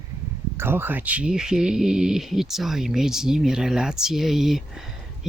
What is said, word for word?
kochać ich i, i co, i mieć z nimi relacje i